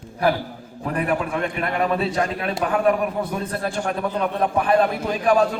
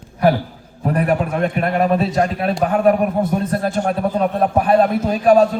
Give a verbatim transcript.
Hello पुन्हा एकदा आपण जाऊया क्रीडांगणामध्ये, ज्या ठिकाणी बहारदार परफॉर्मन्स दोन्ही संघाच्या माध्यमातून आपल्याला पाहायला मिळतो. एका बाजूला